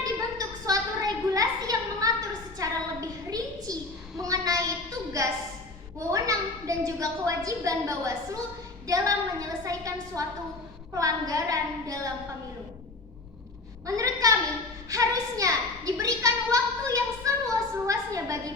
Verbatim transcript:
Dibentuk suatu regulasi yang mengatur secara lebih rinci mengenai tugas, wewenang, dan juga kewajiban Bawaslu dalam menyelesaikan suatu pelanggaran dalam pemilu. Menurut kami, harusnya diberikan waktu yang seluas-luasnya bagi